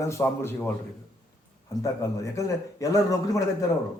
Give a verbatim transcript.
ಸ್ವಾಮಿಗಳು ಸಿಗೋವಲ್ರಿ ಇದು ಅಂಥ ಕಾಲದಲ್ಲಿ. ಯಾಕಂದರೆ ಎಲ್ಲರೂ ನೌಕರಿ ಮಾಡಕತ್ತಾರೆ ಅವರು.